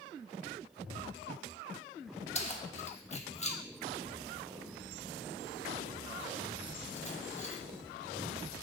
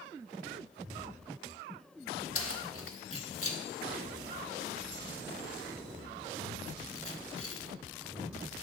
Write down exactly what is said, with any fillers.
(no speech)